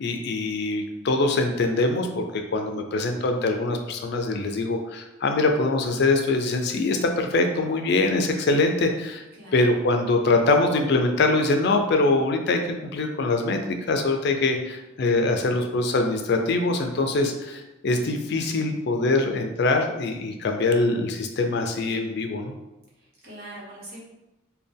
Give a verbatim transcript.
y y todos entendemos, porque cuando me presento ante algunas personas y les digo: "Ah, mira, podemos hacer esto", ellos dicen: "Sí, está perfecto, muy bien, es excelente", pero cuando tratamos de implementarlo, dicen: "No, pero ahorita hay que cumplir con las métricas, ahorita hay que, eh, hacer los procesos administrativos", entonces, es difícil poder entrar y y cambiar el sistema así en vivo, ¿no? Claro, bueno, sí